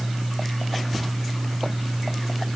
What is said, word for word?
(no speech)